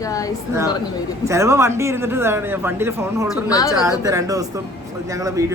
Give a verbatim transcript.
ചിലപ്പോ വണ്ടി ഇരുന്നിട്ട് വണ്ടിയിൽ ഫോൺ ഹോൾഡറിൽ വെച്ച ആദ്യത്തെ രണ്ടു ദിവസം ഞങ്ങളെ വീഡിയോ